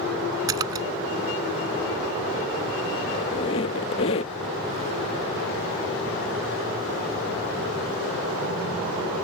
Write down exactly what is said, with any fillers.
(no speech)